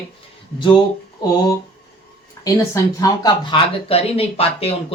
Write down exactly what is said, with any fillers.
जो ओ इन संख्याओं का भाग कर ही नहीं पाते उनको